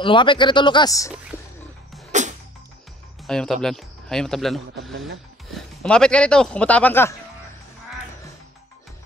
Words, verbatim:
Lumapit ka rito, Lucas. Ayaw matablan. Ayaw matablan. Lumapit ka rito, kung matapang ka.